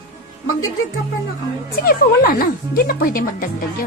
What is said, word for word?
Magdagdag ka pa na. Sige po, wala na. Hindi na pwede magdagdag yun.